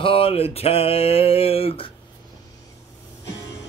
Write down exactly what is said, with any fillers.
Heart attack.